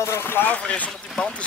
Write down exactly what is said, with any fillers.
Dat er al klaar voor is, omdat die band is